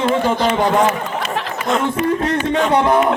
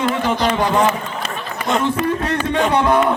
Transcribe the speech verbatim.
हो जाता है बाबा, और उसी बीच में बाबा